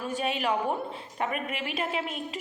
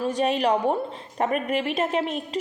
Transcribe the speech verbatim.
অনুযায়ী লবণ। তারপরে গ্রেভিটাকে আমি একটু